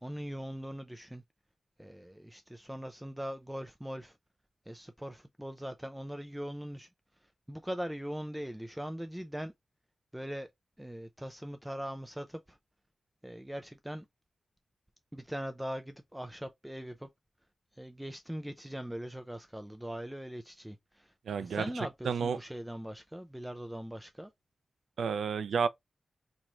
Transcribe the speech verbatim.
Onun yoğunluğunu düşün. Ee, işte sonrasında golf, molf, e, spor, futbol, zaten onların yoğunluğunu düşün. Bu kadar yoğun değildi. Şu anda cidden böyle e, tasımı tarağımı satıp e, gerçekten bir tane dağa gidip ahşap bir ev yapıp e, geçtim geçeceğim, böyle çok az kaldı. Doğayla öyle iç içeyim. Ya E, sen ne gerçekten yapıyorsun bu o şeyden başka? Bilardodan başka? e, ya